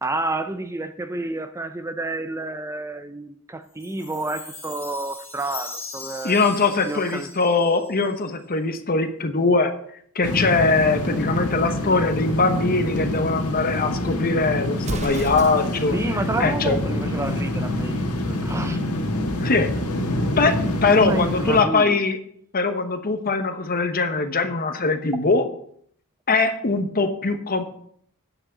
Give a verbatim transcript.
Ah, tu dici perché poi appena si vede il, il cattivo è tutto strano. tutto Io non so se io tu ho hai capito. visto, io non so se tu hai visto It due, che c'è praticamente la storia dei bambini che devono andare a scoprire questo pagliaccio. Sì, ma tra Eh, l'altro c'è- comunque mi faceva ridere a me It. Sì, Beh, però Pure quando It tu la non... fai, però quando tu fai una cosa del genere già in una serie T V è un po' più com-